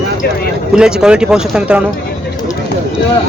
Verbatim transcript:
पिल्ल्याची quality पाहू शकता मित्रांनो.